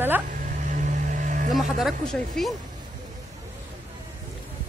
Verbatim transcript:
لا زي ما حضراتكم شايفين